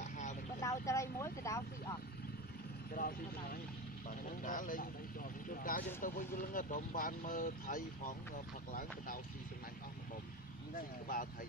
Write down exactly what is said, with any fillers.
Con đau trai muối cái đau xì ỏng. Cái đau xì này, bạn nó đã lên chúng ta dân tây vinh lưng đụng ban mơ thầy phỏng hoặc là cái đau xì này ỏng bụng. Cái bà thầy